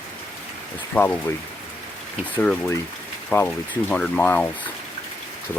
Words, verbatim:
is probably considerably, probably two hundred miles to